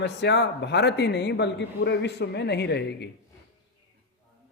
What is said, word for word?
समस्या भारत ही नहीं बल्कि पूरे विश्व में नहीं रहेगी।